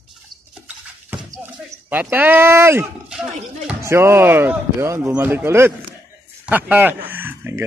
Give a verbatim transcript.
Patay! Short. Yun, bumalik ulit.